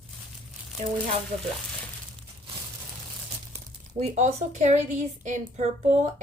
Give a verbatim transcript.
And we have the black. We also carry these in purple